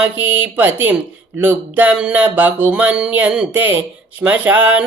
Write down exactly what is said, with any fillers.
महीपतिं लुब्धं न बहुमन्यन्ते श्मशान